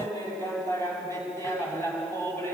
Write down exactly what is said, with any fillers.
(no speech)